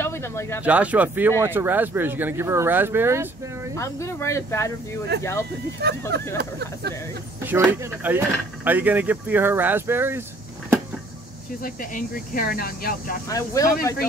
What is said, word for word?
showing them like that. Joshua, Fia wants a raspberry. You gonna give her a raspberries? I'm gonna write a bad review and Yelp if you don't give her raspberries. Should we, are, you, are you gonna give Fia her raspberries? She's like the angry Karen on Yelp, Joshua. I will.